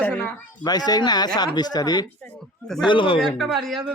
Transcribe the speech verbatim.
বাইশ তারিখ না ছাব্বিশ তারিখ